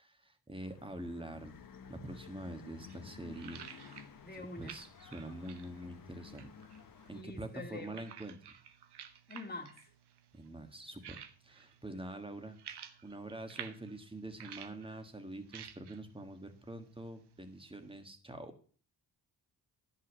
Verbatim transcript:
eh, hablar la próxima vez de esta serie De que una. pues suena muy, muy, muy interesante. ¿En qué Listo, plataforma la Leo. encuentro? En Max. En Max, súper. Pues nada, Laura, un abrazo, un feliz fin de semana, saluditos, espero que nos podamos ver pronto, bendiciones, chao.